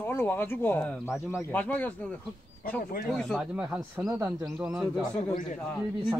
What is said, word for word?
올라와가지고 네, 마지막에 마지막에 흙 거기서 마지막 한 서너 단 정도는 일비